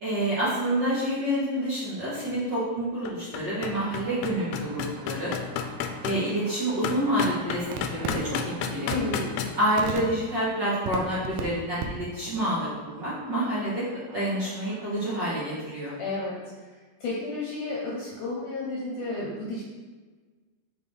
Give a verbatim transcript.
Eee, aslında şehir yönetimi dışında sivil toplum kuruluşları ve mahalle gönüllü grupları, eee, iletişimi uzun vadede desteklemede çok etkili. Hımm. Ayrıca dijital platformlar üzerinden iletişim ağları kurmak mahallede k dayanışmayı kalıcı hâle getiriyor. Evet. Teknolojiye alışık olmayanların da bu dij